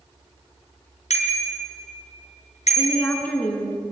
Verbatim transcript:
In the afternoon,